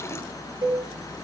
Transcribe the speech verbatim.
(no speech)